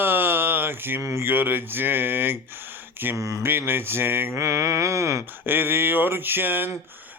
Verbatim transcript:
kim görecek, kim bilecek, eriyorken